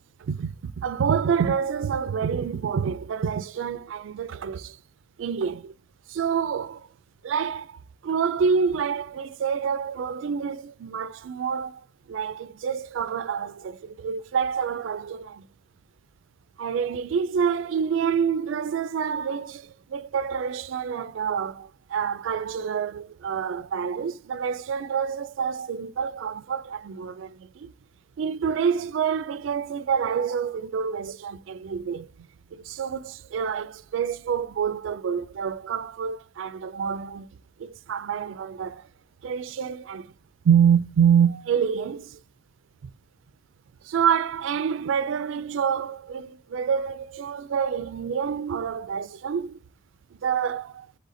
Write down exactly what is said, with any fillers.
Uh, both the dresses are very important, the Western and the twist Indian. So, like clothing, like we say, the clothing is much more like it just cover ourselves. It reflects our culture and identities. Uh, Indian dresses are rich with the traditional and uh, uh, cultural uh, values. The Western dresses are simple, comfort, and modernity. In today's world, we can see the rise of Indo-Western everywhere. It suits, uh, it's best for both the world, the comfort and the modernity. It's combined even the tradition and elegance. So at end, whether we cho- we- whether we choose the Indian or a Western, the